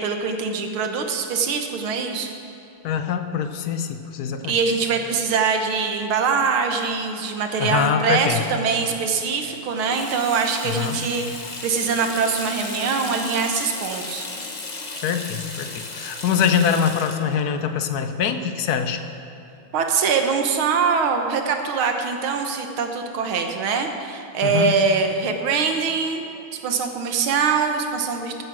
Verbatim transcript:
Pelo que eu entendi, produtos específicos, não é isso? Aham, produtos específicos, E a exatamente. gente vai precisar de embalagens, de material Aham, impresso perfeito. também específico, né? Então eu acho que a Aham, gente precisa na próxima reunião alinhar esses pontos. perfeito, perfeito. Vamos agendar uma próxima reunião então para semana que vem? O que que você acha? Pode ser, vamos só recapitular aqui então se está tudo correto, né? Uhum. É, rebranding, expansão comercial, expansão virtual.